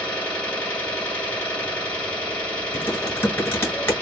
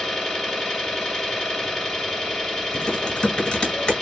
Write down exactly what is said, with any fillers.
(no speech)